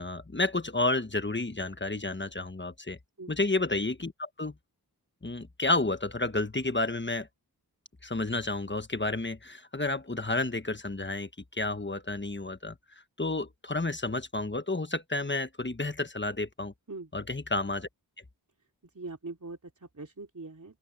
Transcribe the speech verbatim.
अ, मैं कुछ और ज़रूरी जानकारी जानना चाहूँगा आपसे। मुझे ये बताइए कि आप उम, क्या हुआ था? थोड़ा गलती के बारे में मैं समझना चाहूँगा। उसके बारे में अगर आप उदाहरण देकर समझाएँ कि क्या हुआ था, नहीं हुआ था, तो थोड़ा मैं समझ पाऊँगा, तो हो सकता है मैं थोड़ी बेहतर सलाह दे पाऊँ हुँ। और कहीं काम आ जाए। जी, आपने बहुत अच्छा प्रश्न किया है।